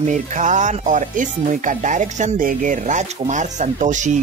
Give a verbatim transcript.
आमिर खान और इस मूवी का डायरेक्शन देंगे राजकुमार संतोषी।